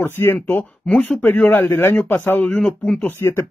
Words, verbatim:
por ciento, muy superior al del año pasado de uno punto siete por ciento.